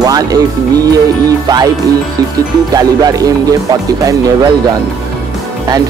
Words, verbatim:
one X B A E five E sixty-two caliber M K forty-five naval gun and